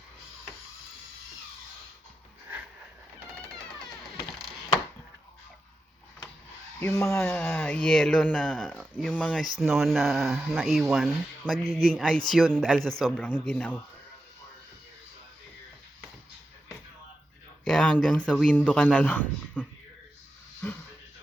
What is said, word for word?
Yung mga yellow na, yung mga snow na naiwan, magiging ice yun dahil sa sobrang ginaw. Kaya hanggang sa window ka na lang.